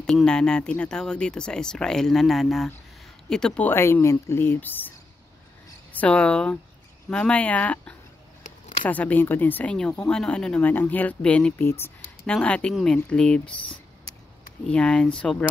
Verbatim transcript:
nana, tinatawag dito sa Israel na nana. Ito po ay mint leaves. So, mamaya, sasabihin ko din sa inyo kung ano-ano naman ang health benefits ng ating mint leaves. Yan, sobrang